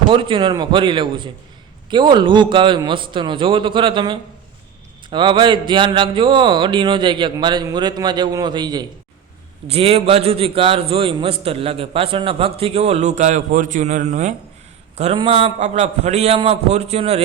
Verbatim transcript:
ફોર્ચ્યુનરમાં ફરી લેવું છે. કેવો લુક આવે મસ્તનો, જોવો તો ખરા તમે. હા ભાઈ ધ્યાન રાખજો, અડી ન જાય ક્યાંક, મારે મુહૂર્તમાં જ એવું ન થઈ જાય. જે બાજુથી કાર જોઈ મસ્ત જ લાગે, પાછળના ભાગથી કેવો લુક આવે ફોર્ચ્યુનરનો. હે ઘરમાં આપણા ફળિયામાં ફોર્ચ્યુનર